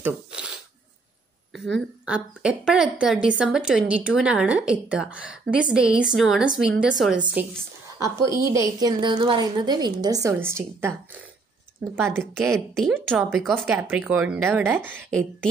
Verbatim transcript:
എത്തും. എപ്പോഴെത്തുക? December twenty ടുവിനാണ് എത്തുക. This day is known as winter solstice. അപ്പോൾ ഈ ഡേക്ക് എന്താന്ന് പറയുന്നത് വിൻ്റർ സോൾസ്റ്റിസ്. പതുക്കെ എത്തി ട്രോപ്പിക് ഓഫ് കാപ്രിക്കോണിൻ്റെ അവിടെ എത്തി.